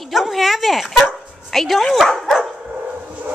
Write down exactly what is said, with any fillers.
I don't have it. I don't.